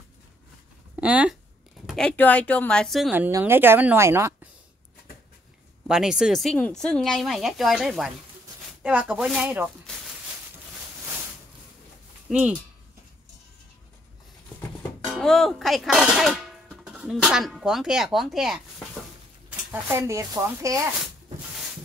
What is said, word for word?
อ่ะยายจอยจมมาซึ่งอันยังยายจอยมันหน่อยเนาะบ้านนี้ซื้อซึ่งซึ่งไงไหมยายจอยได้บ้านแต่ว่ากับว่าไงหรอกนี่โอ้ไข่ไข่ไข่หนึ่งพันของแท้ของแท้ถ้าเป็นเด็ดของแท้